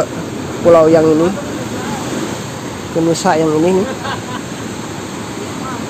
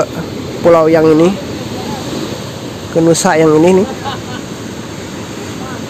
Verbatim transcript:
pulau yang ini, ke Nusa yang ini nih.